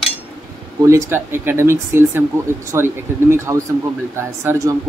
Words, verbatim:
College का academic cell से हमको सॉरी एकेडमिक हाउस से हमको मिलता है। सर जो हमको